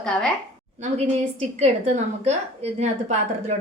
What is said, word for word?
നമുക്കിനി സ്റ്റിക്ക് എടുത്ത് നമുക്ക് ഇതിനകത്ത് പാത്രത്തിലോട്ട്